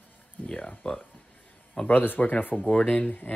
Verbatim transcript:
Yeah, but my brother's working up for Gordon,